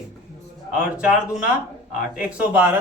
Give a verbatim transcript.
और चार दूना आठ, एक सौ बारह